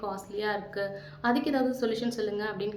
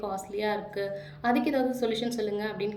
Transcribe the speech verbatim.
காஸ்ட்லியாக இருக்குது, அதுக்கு ஏதாவது சொல்யூஷன் சொல்லுங்கள் அப்படின்னு